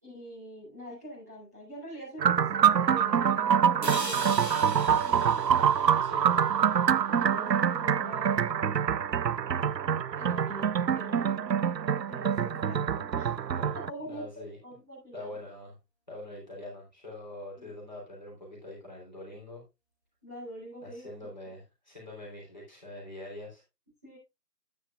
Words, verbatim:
Y nada, es que me encanta. Yo en realidad soy una persona que de verdad me encanta la música No, sí. Está bueno, está bueno el italiano. Yo estoy tratando de aprender un poquito ahí con el Duolingo, La Duolingo que dices tú. haciéndome, haciéndome mis lecciones diarias. Sí.